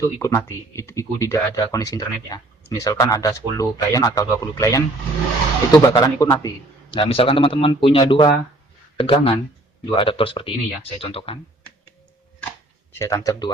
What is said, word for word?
itu ikut mati, itu, itu tidak ada koneksi internetnya. Misalkan ada sepuluh klien atau dua puluh klien, itu bakalan ikut mati. Nah, misalkan teman-teman punya dua tegangan, dua adaptor seperti ini ya, saya contohkan. Saya tancap dua